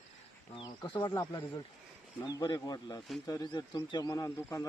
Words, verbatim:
कसं वाटलं आपला रिझल्ट? नंबर एक वाटला तुमचा रिझल्ट. तुमच्या मनात दुकानदार